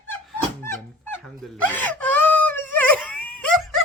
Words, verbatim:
Hamdan. Alhamdulillah.